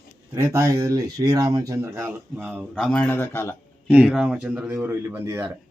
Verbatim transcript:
ತ್ರೇತಾಯುಗದಲ್ಲಿ ಶ್ರೀರಾಮಚಂದ್ರ ಕಾಲ, ರಾಮಾಯಣದ ಕಾಲ, ಶ್ರೀರಾಮಚಂದ್ರ ದೇವರು ಇಲ್ಲಿ ಬಂದಿದ್ದಾರೆ.